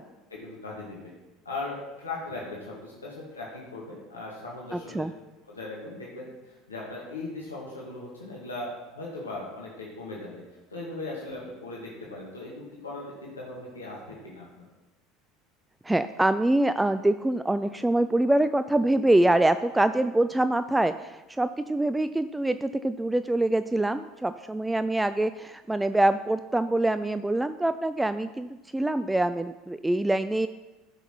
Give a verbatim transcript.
এগুলো কাজে দিবে। আর ট্র্যাক রাখবেন সবকিছুতে আসলে ট্র্যাকিং করবেন। আর সামঞ্জস্য আচ্ছা। বজায় রাখবেন। দেখবেন যে আপনার এই যে সমস্যাগুলো হচ্ছে না এগুলা হয়তোবা অনেকটাই কমে যাবে। তো এভাবে আসলে আপনি করে দেখতে পারেন। তো এগুলো কি করার চিন্তা-ভাবনা কি আছে কিনা আপনার? হ্যাঁ, আমি আ দেখুন অনেক সময় পরিবারের কথা ভেবেই আর এত কাজের বোঝা মাথায়, সবকিছু ভেবেই কিন্তু এটা থেকে দূরে চলে গেছিলাম। সবসময়ই আমি আগে মানে ব্যায়াম করতাম বলে আমি বললাম তো আপনাকে আমি কিন্তু ছিলাম ব্যায়ামের এই লাইনেই